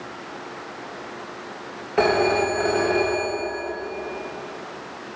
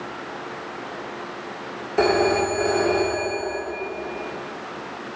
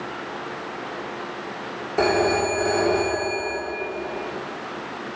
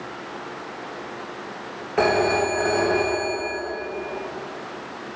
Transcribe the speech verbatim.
(no speech)